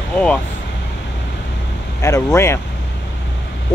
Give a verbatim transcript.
off at a ramp